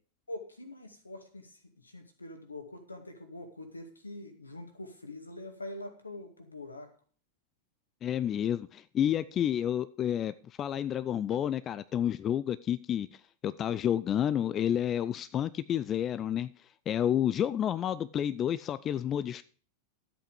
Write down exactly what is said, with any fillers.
um pouquinho mais forte que o instinto superior do Goku, tanto é que o Goku teve que, junto com o Freeza, levar ele lá pro, pro buraco. É mesmo. E aqui, eu, é, por falar em Dragon Ball, né, cara, tem um jogo aqui que eu tava jogando, ele é os fãs que fizeram, né? É o jogo normal do Play dois, só que eles modificaram